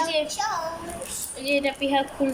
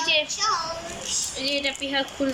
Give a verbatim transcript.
যে এটা পিহা খুল